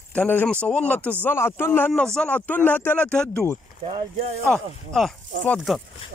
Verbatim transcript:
انا مصور لك الزلعه تقول لها ان الزلعه تقول لها ثلاث هدود. اه اه اتفضل.